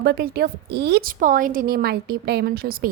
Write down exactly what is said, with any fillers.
probability of each point in a multi-dimensional space